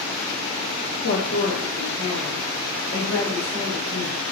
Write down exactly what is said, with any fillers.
What for? Oh, I'm glad you said it.